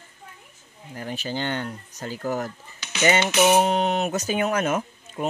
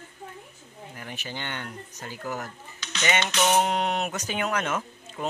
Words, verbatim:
Meron siya niyan sa likod. Then kung gusto niyo ano, kung